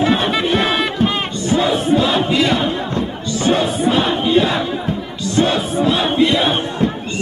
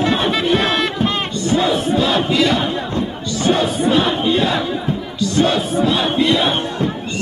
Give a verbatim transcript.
Sos Mafia, Sos Mafia, Sos Mafia.